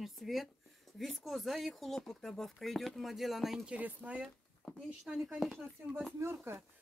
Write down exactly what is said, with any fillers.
Цвет. Вискоза и хлопок добавка идет. Модель она интересная. И считаю, конечно, семь восьмерка.